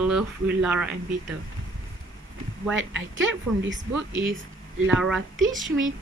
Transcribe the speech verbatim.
Love with Lara and Peter. What I get from this book is Lara teach me